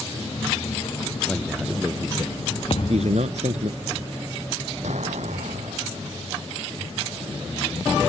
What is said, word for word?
Guardate dove c'è. Viso no, sempre.